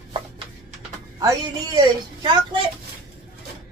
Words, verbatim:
All you need is chocolate,